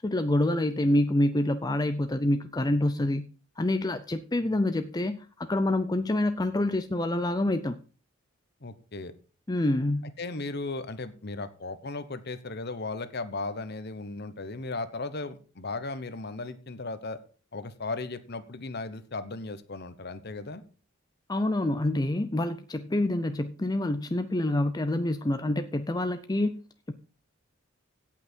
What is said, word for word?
So, ఇట్లా గొడవలైతే మీకు మీకు ఇట్లా పాడైపోతది. మీకు కరెంటొస్తది అని ఇట్లా చెప్పే విధంగా చెప్తే అక్కడ మనం కొంచెమైనా కంట్రోల్ చేసిన వాళ్ళలాగా అయితాం. ఓకే. హ్మ్. అయితే మీరు అంటే మీరు ఆ కోపంలో కొట్టేసారు గదా! వాళ్ళకి ఆ బాధనేది ఉండుంటది. మీరు ఆ తర్వాత బాగా మీరు మందలించిన తర్వాత ఒక సారీ జెప్పినప్పటికి నాకు తెలిసి అర్థం జేసుకొనుంటారు. అంతే గదా? అవునవును. అంటే వాళ్ళకి చెప్పే విధంగా చెప్తేనే వాళ్ళు చిన్న పిల్లలు కాబట్టి అర్థం చేసుకున్నారు. అంటే పెద్దవాళ్ళకి